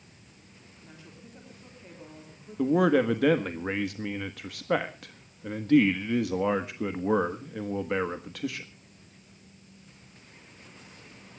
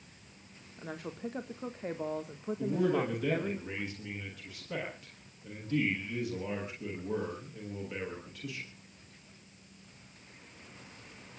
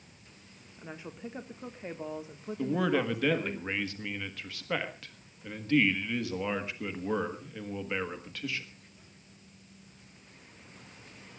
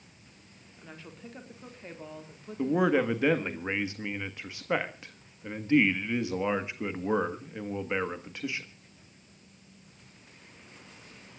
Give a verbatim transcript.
And I shall pick up the croquet balls and put The them word in the evidently raised me in its respect, and indeed it is a large good word, and will bear repetition.